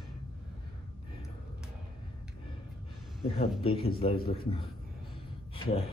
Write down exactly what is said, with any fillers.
Look how big his legs look now. Yeah.